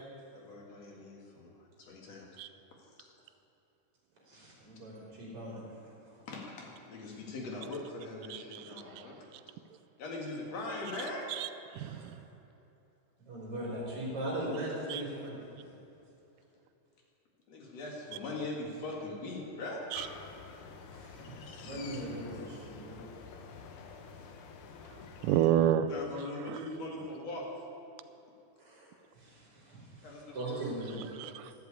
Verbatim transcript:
I've got money on you from twenty times. I'm going to cheap on niggas be taking up work for that shit. Y'all niggas need to grind, man. I'm going to cheap on niggas. Niggas be asking for money every fucking week, right?